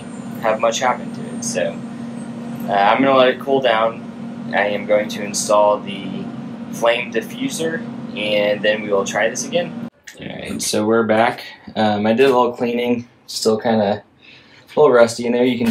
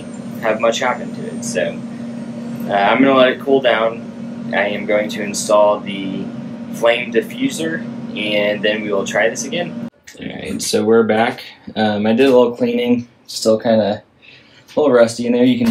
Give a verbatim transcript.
have much happen to it. So uh, I'm going to let it cool down. I am going to install the flame diffuser, and then we will try this again. Alright, so we're back. Um, I did a little cleaning, still kind of a little rusty in there. You can